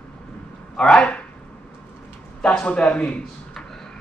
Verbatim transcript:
All right? That's what that means.